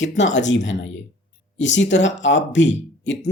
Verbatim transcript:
कितना अजीब है ना ये। इसी तरह आप भी इतने